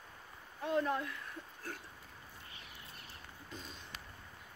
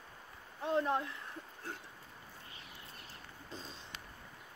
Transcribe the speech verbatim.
Oh no.